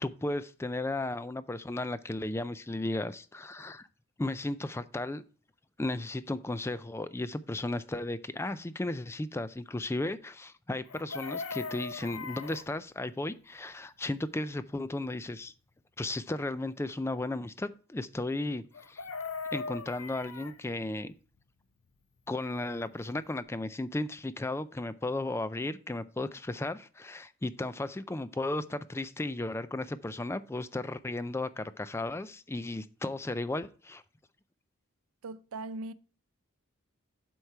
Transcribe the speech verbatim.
Tú puedes tener a una persona a la que le llames y le digas, me siento fatal, necesito un consejo, y esa persona está de que, ah, sí que necesitas. Inclusive hay personas que te dicen, ¿dónde estás? Ahí voy. Siento que ese es el punto donde dices, pues esta realmente es una buena amistad. Estoy encontrando a alguien que con la, la persona con la que me siento identificado, que me puedo abrir, que me puedo expresar, y tan fácil como puedo estar triste y llorar con esa persona, puedo estar riendo a carcajadas y todo será igual. Totalmente.